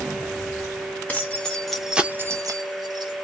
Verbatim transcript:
(no speech)